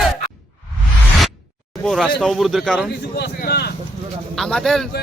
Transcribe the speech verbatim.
রাস্তা অবরোধের কারণ আমাদের